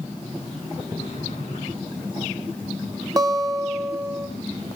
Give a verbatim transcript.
(no speech)